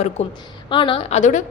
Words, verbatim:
இருக்கும். ஆனால் அதோட